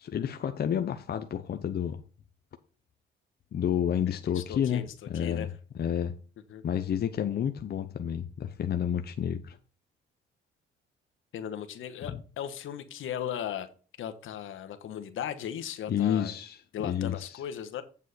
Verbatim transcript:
Ele ficou até meio abafado por conta do, do Ainda Estou Estou Aqui, aqui, ainda né? estou aqui, É, né? é. Uhum. Mas dizem que é muito bom também, da Fernanda Montenegro. Fernanda Montenegro. É é um filme que ela, que ela tá na comunidade, é isso? Ela tá Isso, delatando as isso. coisas, né?